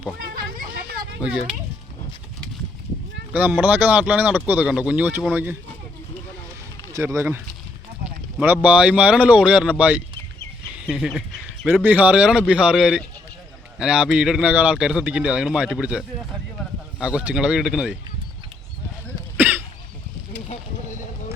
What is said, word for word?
അപ്പോൾ നോക്കിയേ ഒക്കെ നമ്മുടെ നാക്കെ നാട്ടിലാണെങ്കിൽ നടക്കും അതൊക്കെ ഉണ്ടോ കുഞ്ഞു വെച്ച് പോകണമെങ്കിൽ ചെറുതൊക്കെ നമ്മുടെ ബായിമാരാണ് ലോഡ് കയറണത് ബായ് ഇവർ ബീഹാറുകാരാണ് ബീഹാറുകാർ ഞാൻ ആ വീട് എടുക്കുന്ന ആൾക്കാർ ശ്രദ്ധിക്കണ്ടേ അതങ്ങനെ മാറ്റി പിടിച്ചത് ആ കൊച്ചുങ്ങളെ വീട് എടുക്കണതേ